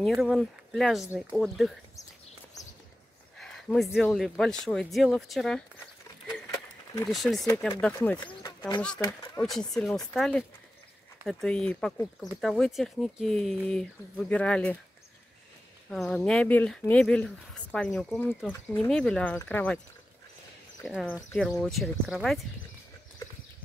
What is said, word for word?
Пляжный отдых. Мы сделали большое дело вчера и решили сегодня отдохнуть, потому что очень сильно устали. Это и покупка бытовой техники, и выбирали э, мебель, мебель в спальню комнату. Не мебель, а кровать. Э, в первую очередь кровать.